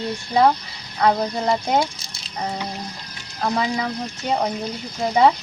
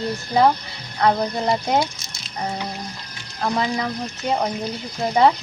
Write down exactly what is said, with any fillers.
ইসলাম আগরতলাতে। আমার নাম হচ্ছে অঞ্জলি শুক্রদাস।